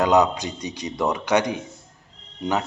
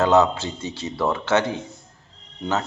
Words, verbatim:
মেলা প্রীতি কি দরকারি না